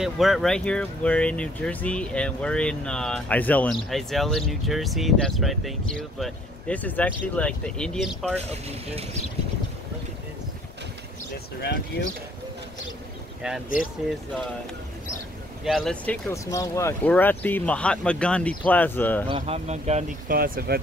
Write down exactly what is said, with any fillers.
We're right here. We're in New Jersey, and we're in uh, Isellen. Isellen, New Jersey. That's right. Thank you. But this is actually like the Indian part of New Jersey. Look at this. This around you, and this is. Uh, yeah, let's take a small walk. We're at the Mahatma Gandhi Plaza. Mahatma Gandhi Plaza. But